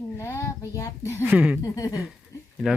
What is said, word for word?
แล้วประหยัด